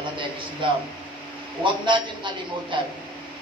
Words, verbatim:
Islam. Huwag natin kalimutan